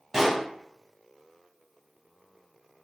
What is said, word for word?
(no speech)